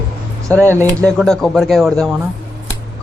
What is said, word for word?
సరే లేట్ లేకుండా కొబ్బరికాయ కొడదామన్నా.